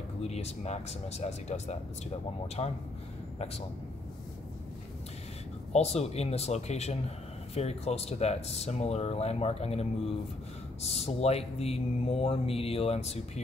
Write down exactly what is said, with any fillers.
gluteus maximus as he does that. Let's do that one more time. Excellent. Also in this location, very close to that similar landmark, I'm going to move slightly more medial and superior